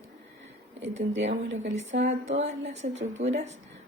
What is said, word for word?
Eh, tendríamos localizadas todas las estructuras